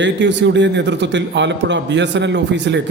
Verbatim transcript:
A I T U സിയുടെ നേതൃത്വത്തിൽ Alappuzha B S N L ഓഫീസിലേക്ക്